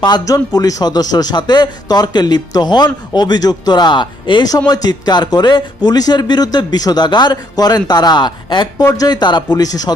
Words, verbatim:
পাঁচজন পুলিশ সদস্যের সাথে তর্কে লিপ্ত হন অভিযুক্তরা। এই সময় চিৎকার করে পুলিশের বিরুদ্ধে বিষোদ্গার করেন তারা। এক পর্যায়ে তারা পুলিশের